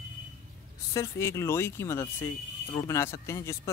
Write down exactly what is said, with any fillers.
सिर्फ एक लोई की मदद से रोटी बना सकते हैं जिस पर